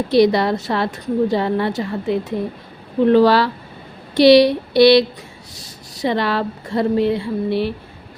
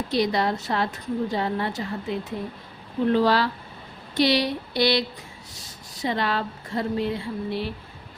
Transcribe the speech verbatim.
केदार साथ गुजारना चाहते थे। पुलवा के एक शराब घर में हमने